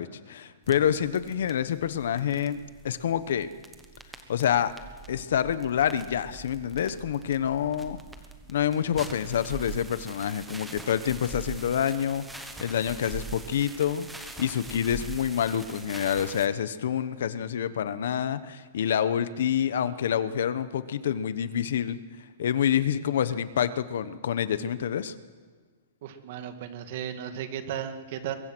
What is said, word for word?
Pero siento que en general ese personaje es como que, o sea, está regular y ya, ¿sí me entendés? Como que no, no hay mucho para pensar sobre ese personaje, como que todo el tiempo está haciendo daño, el daño que hace es poquito y su kill es muy maluco en general, o sea, ese stun casi no sirve para nada y la ulti, aunque la bufearon un poquito, es muy difícil, es muy difícil como hacer impacto con, con ella, ¿sí me entendés? Uf, mano, pues no sé, no sé qué tan, qué tan